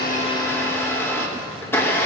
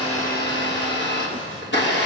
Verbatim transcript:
(no speech)